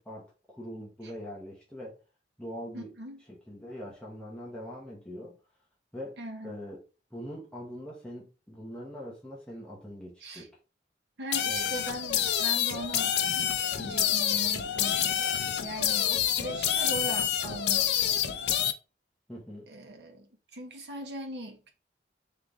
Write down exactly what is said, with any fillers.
artık kuruldu ve yerleşti ve doğal bir hı hı. şekilde yaşamlarına devam ediyor. Ve evet. e, bunun adında senin, bunların arasında senin adın geçecek. Ha işte ben, ben de onu yani o süreçte böyle anladım. Çünkü sadece hani